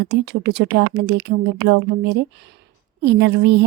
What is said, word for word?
छोटे छोटे आपने देखे होंगे ब्लॉग में मेरे इनर भी है।